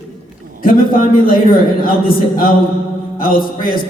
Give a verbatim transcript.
Come and find me later, and I'll dis- I'll I'll spray a